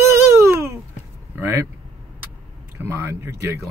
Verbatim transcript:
Woo! Right? Come on, you're giggling.